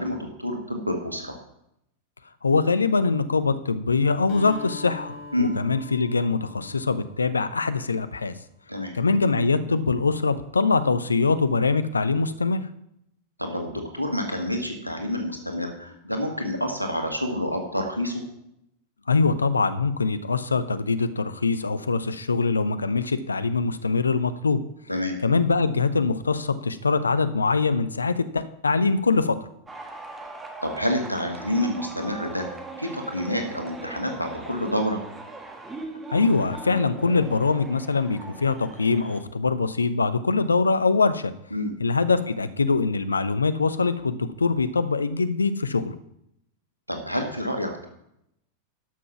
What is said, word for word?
الدكتور الطب الأسرة؟ هو غالبا النقابة الطبية أو وزارة الصحة، إمم، وكمان في لجان متخصصة بتتابع أحدث الأبحاث. تمام. كمان جمعيات طب الأسرة بتطلع توصيات وبرامج تعليم مستمر. طب لو الدكتور ما كمّلش التعليم المستمر، ده ممكن يأثّر على شغله أو ترخيصه؟ أيوة طبعا ممكن يتأثر تجديد الترخيص أو فرص الشغل لو ما كملش التعليم المستمر المطلوب. تمام. كمان بقى الجهات المختصة بتشترط عدد معين من ساعات التعليم كل فترة. طب هل التعليم المستمر ده فيه تقييمات أو امتحانات بعد كل دورة؟ أيوة فعلا كل البرامج مثلا بيكون فيها تقييم أو اختبار بسيط بعد كل دورة أو ورشة. إمم، الهدف يتأكدوا إن المعلومات وصلت والدكتور بيطبق الجديد في شغله. طب هل في رأيك